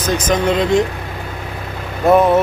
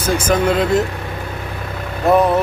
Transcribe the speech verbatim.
seksenlere bir daha